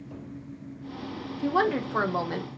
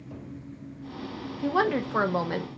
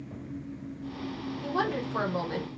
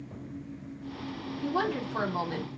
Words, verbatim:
He wondered for a moment